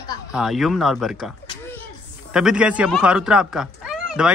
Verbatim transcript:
हाँ, युमन और बरका। तबीयत कैसी है? बुखार उतरा आपका?